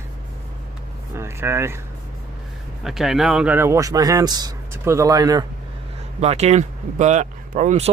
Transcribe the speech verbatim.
Okay. Okay, now I'm going to wash my hands to put the liner back in, but problem solved.